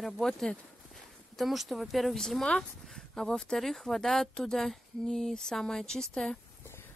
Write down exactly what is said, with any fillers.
работает. Потому что, во-первых, зима, а во-вторых, вода оттуда не самая чистая.